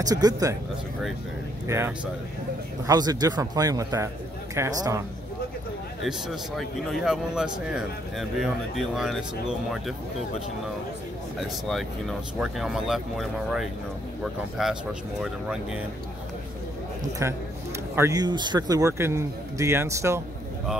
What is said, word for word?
That's a good thing. That's a great thing. Very yeah. excited. How's it different playing with that cast um, on? It's just like, you know, you have one less hand, and being on the D line, it's a little more difficult, but you know, it's like, you know, it's working on my left more than my right, you know, work on pass rush more than run game. Okay. Are you strictly working D N still?